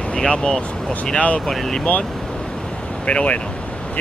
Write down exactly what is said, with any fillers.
digamos, cocinado con el limón. Pero bueno,